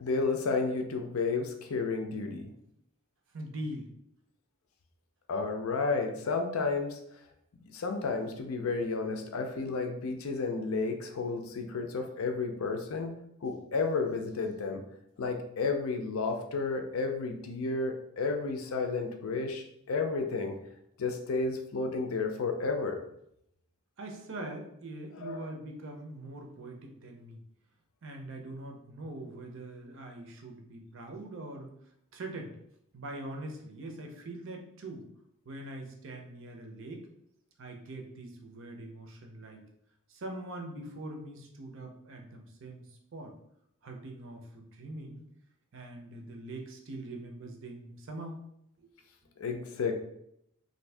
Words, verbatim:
They'll assign you to waves carrying duty. Deal. All right. Sometimes, sometimes, to be very honest, I feel like beaches and lakes hold secrets of every person who ever visited them. Like every laughter, every tear, every silent wish, everything just stays floating there forever. I swear eh, you will become more poetic than me, and I do not know whether I should be proud or threatened. By honestly, yes, I feel that too. When I stand near a lake, I get this weird emotion like someone before me stood up at the same spot, hurting of dreaming, and the lake still remembers them somehow. Exactly.